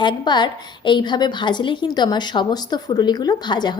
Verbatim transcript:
একবার এইভাবে ভাজলে কিন্তু আমার সমস্ত ফুলুলিগুলো ভাজা